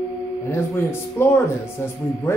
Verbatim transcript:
And as we explore this, as we break